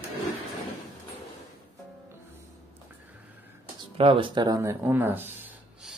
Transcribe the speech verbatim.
С правой стороны у нас